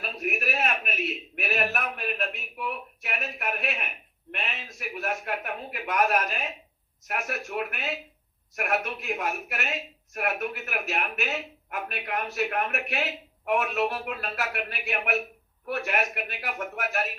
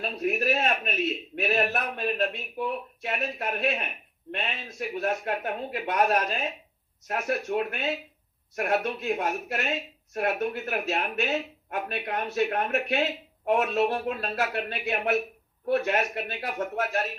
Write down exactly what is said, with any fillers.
खरीद रहे हैं अपने लिए। मेरे अल्लाह मेरे नबी को चैलेंज कर रहे हैं। मैं इनसे गुजारिश करता हूं कि बाज आ जाएं, सियासत छोड़ दें, सरहदों की हिफाजत करें, सरहदों की तरफ ध्यान दें, अपने काम से काम रखें और लोगों को नंगा करने के अमल को जायज करने का फतवा जारी